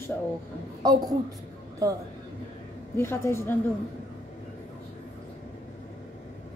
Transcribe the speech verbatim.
Zijn ogen. Ook goed. Uh. Wie gaat deze dan doen?